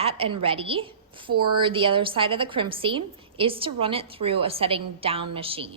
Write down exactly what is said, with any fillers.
and ready for the other side of the crimp seam is to run it through a setting down machine.